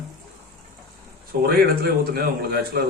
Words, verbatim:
So ஒரே இடத்துல ஊற்றுங்க. உங்களுக்கு ஆக்சுவலாக